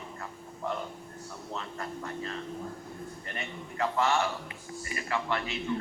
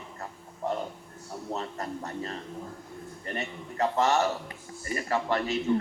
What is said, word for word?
kapal muatan banyak. Dan kapal, hanya kapalnya itu